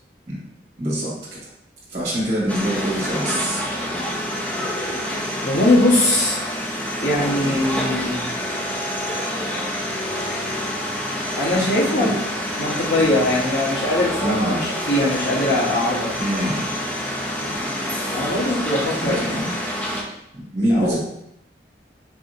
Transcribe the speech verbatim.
بالظبط كده. فعشان كده بالنسبه لي كله خالص. والله بص يعني انا شايفها منطقيه، يعني انا مش قادر افهم فيها، مش قادر اعرف انا برضه بفكر مين بس